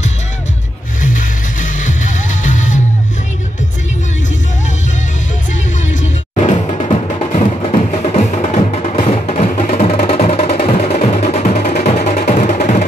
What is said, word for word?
(no speech)